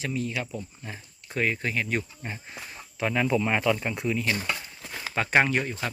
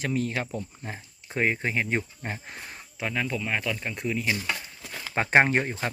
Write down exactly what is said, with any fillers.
จะมีครับผมนะเคยเคยเห็นอยู่นะตอนนั้นผมมาตอนกลางคืนนี่เห็นปลากั้งเยอะอยู่ครับ